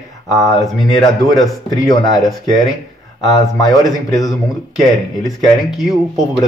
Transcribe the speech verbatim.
as mineradoras trilionárias querem, as maiores empresas do mundo querem. Eles querem que o povo brasileiro